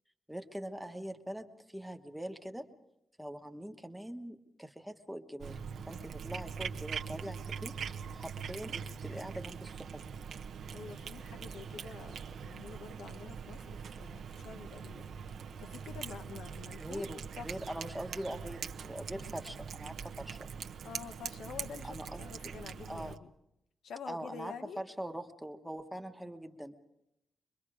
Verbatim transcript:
غير كده بقى هي البلد فيها جبال كده، ف وعاملين كمان كافيهات فوق الجبال، فأنتِ تطلعي فوق الجبال تقعدي على الكافيه، حرفيًا أنتِ بتبقي قاعدة جنب السحب. هي في حاجة زي كده معمولة برضه عندنا في مصر في في شرم القصير، بس كده ما ما غير منفوش تحت. غير أنا مش قصدي بقى غير غير فرشة، أنا عارفة فرشة. آه، فرشة هو ده اللي أنا كنت اللي قصدي كان عاجبني أوي، آه، شبهه آه، كده أنا عارفة يعني؟ فرشة ورُحته، هو فعلًا حلو جدًا.